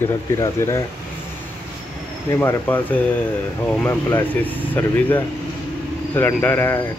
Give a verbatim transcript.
राधे रहे। ये हमारे पास होम एप्लायंसेस सर्विस है, सिलेंडर है,